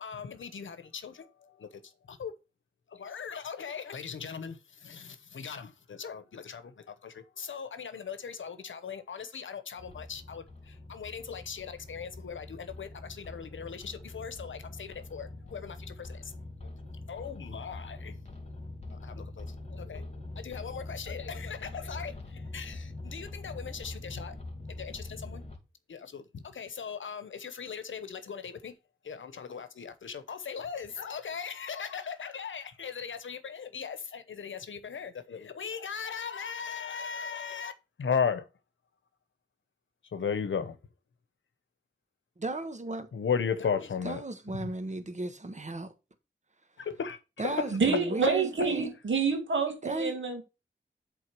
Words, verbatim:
Um, do you have any children? No kids. Oh, a word. Okay. Ladies and gentlemen, we got him. Then, sure. Uh, you like to travel, like out the country? So, I mean, I'm in the military, so I will be traveling. Honestly, I don't travel much. I would, I'm waiting to like share that experience with whoever I do end up with. I've actually never really been in a relationship before, so like I'm saving it for whoever my future person is. Oh my. I have no complaints. Okay. I do have one more question. Sorry. Do you think that women should shoot their shot if they're interested in someone? Yeah, absolutely. Okay, so um, if you're free later today, would you like to go on a date with me? Yeah, I'm trying to go after the after the show. Oh, say less. Okay. Okay. Is it a yes for you for him? Yes. Is it a yes for you for her? Definitely. We got a man. All right. So there you go. Those women. What are your thoughts on that? Those women need to get some help. That's Do the you, wait, weirdest can you thing. can you post it They in the